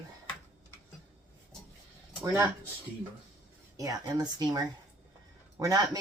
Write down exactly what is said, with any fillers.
We're not... Steamer. Yeah, and the steamer. We're not making